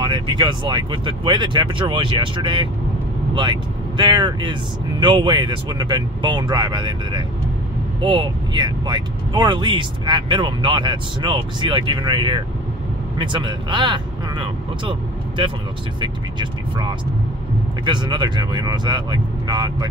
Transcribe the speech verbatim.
on it because, like, with the way the temperature was yesterday, like, there is no way this wouldn't have been bone dry by the end of the day. Or, yeah, like, or at least, at minimum, not had snow. See, like, even right here. I mean, some of it, ah, I don't know. Looks a, definitely looks too thick to be just be frost. Like, this is another example, you notice that? Like, not, like,